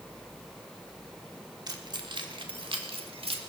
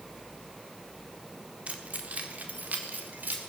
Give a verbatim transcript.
(no speech)